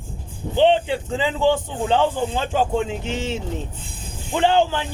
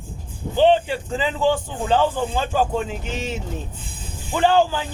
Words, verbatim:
Kodwa ekugcineni kosuku la uzongcwatshwa khona kini kulawo